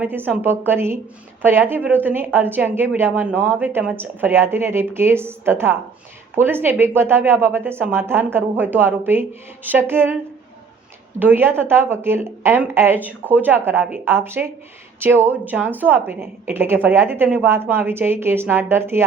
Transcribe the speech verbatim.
સંપર્ક કરી ફરિયાદી વિરુદ્ધની અરજી અંગે મીડિયામાં ન આવે તેમજ ફરિયાદીને રેપ કેસ તથા પોલીસને બેગ બતાવી આ બાબતે સમાધાન કરવું હોય તો આરોપી શકીલ ધોયા તથા વકીલ એમ એચ ખોજા કરાવી આપશે, જેઓ જાણસો આપીને એટલે કે ફરિયાદી તેમની વાતમાં આવી જઈ કેસના ડરથી